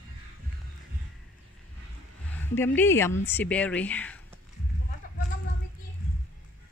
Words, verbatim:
Diam-diam si Berry.